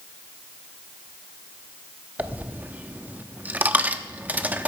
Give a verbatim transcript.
(no speech)